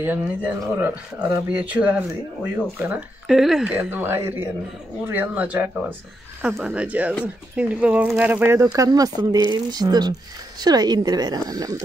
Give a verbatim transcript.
Yanından oraya arabaya çağırdı. O yok ana. Öyle. Kendim ayrı yani. Uğur yanılacak havası. Abanacağız. Şimdi babamın arabaya dokunmasın diyeymiş. Dur. Şurayı indiriver annem.